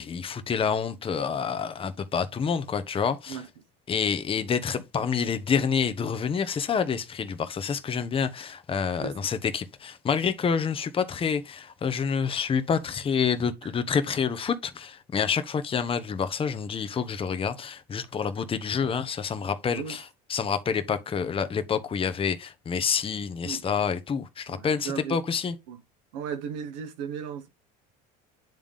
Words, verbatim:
il foutait la honte à, un peu pas à tout le monde, quoi, tu vois. Ouais. Et, et d'être parmi les derniers et de revenir, c'est ça l'esprit du Barça. C'est ce que j'aime bien euh, dans cette équipe. Malgré que je ne suis pas très, euh, je ne suis pas très de, de très près le foot, mais à chaque fois qu'il y a un match du Barça, je me dis il faut que je le regarde, juste pour la beauté du jeu. Hein. Ça, ça me rappelle, Ouais. ça me rappelle l'époque, euh, la- l'époque où il y avait Messi, Iniesta et tout. Je te rappelle cette Xavi. époque aussi. Ouais, Ouais, deux mille dix, deux mille onze.